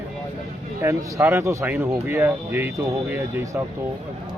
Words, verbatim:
ਐਨ ਸਾਰਿਆਂ ਤੋਂ ਸਾਈਨ ਹੋ ਗਈ ਹੈ, ਜੇਈ ਤੋਂ ਹੋ ਗਈ ਹੈ, ਜੇਈ ਸਾਹਿਬ ਤੋਂ